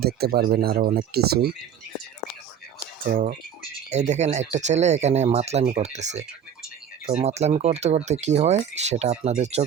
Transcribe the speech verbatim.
দেখতে পারবেন আরও অনেক কিছুই। তো এই দেখেন একটা ছেলে এখানে মাতলামি করতেছে। তো মাতলামি করতে করতে কি হয় সেটা আপনাদের চোখ